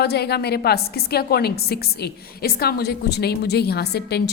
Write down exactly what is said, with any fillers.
हो जाएगा मेरे पास किसके अकॉर्डिंग सिक्स ए। इसका मुझे कुछ नहीं, मुझे यहाँ से टेंशन